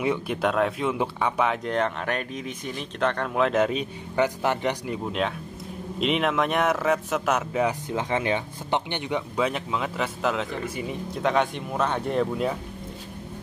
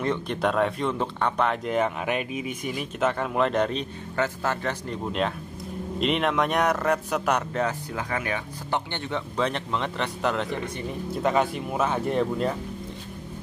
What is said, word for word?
Yuk kita review untuk apa aja yang ready di sini. Kita akan mulai dari Red Stardust nih bun ya. Ini namanya Red Stardust, silahkan ya. Stoknya juga banyak banget Red Stardustnya di sini. Kita kasih murah aja ya bun ya.